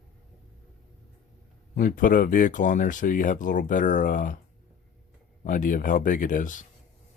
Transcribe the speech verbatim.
Let me put a vehicle on there so you have a little better uh, idea of how big it is.